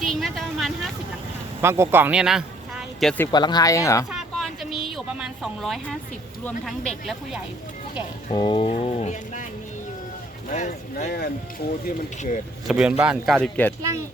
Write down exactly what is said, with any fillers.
จริงน่าจะประมาณห้าสิบหลังคาบางกอกเนี่ยนะใช่เจ็ดสิบกว่าหลังคาเองเหรอประชากรจะมีอยู่ประมาณสองร้อยห้าสิบรวมทั้งเด็กและผู้ใหญ่ผู้แก่โอ้ทะเบียนบ้านมีอยู่ในในอันปูที่มันเกิดทะเบียนบ้านเก้าสิบเจ็ด